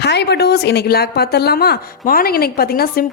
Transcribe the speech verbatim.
Hi பட்டோஸ், இன்றைக்கி vlog பார்த்துடலாமா? Morning இன்றைக்கி பார்த்திங்கன்னா சிம்பிள்